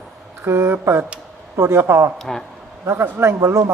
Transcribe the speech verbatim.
คือเปิดตัวเดียวพอแล้วก็เร่งวอลลุ่ม